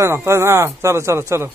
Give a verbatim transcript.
चलो चलो चलो चलो